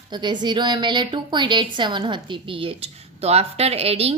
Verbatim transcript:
તો કે zero M L એ two point eight seven હતી પીએચ. તો આફ્ટર એડિંગ